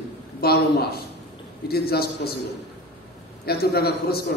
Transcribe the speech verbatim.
বারো মাস, it is just possible. এত টাকা খরচ